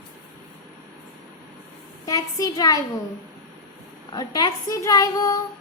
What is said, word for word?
taxi driver, a taxi driver